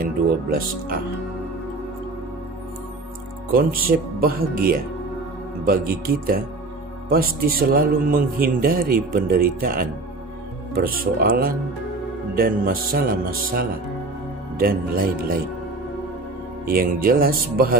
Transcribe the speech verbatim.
dua belas A. Konsep bahagia bagi kita pasti selalu menghindari penderitaan, persoalan, dan masalah-masalah, dan lain-lain. Yang jelas bahagia